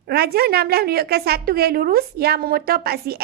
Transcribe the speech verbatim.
Raja enam belas menunjukkan satu garis lurus yang memotor Pak C